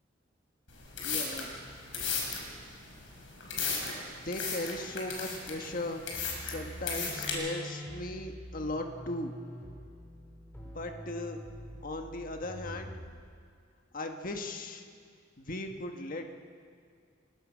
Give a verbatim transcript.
Yeah, they carry so much pressure. Sometimes scares me a lot too. But uh, on the other hand, I wish we could let